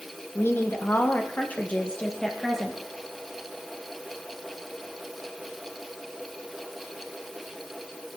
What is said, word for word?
We need all our cartridges just at present.